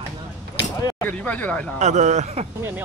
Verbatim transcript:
一个礼拜就来拿。啊，对。后面没有。